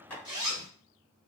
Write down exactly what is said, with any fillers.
(no speech)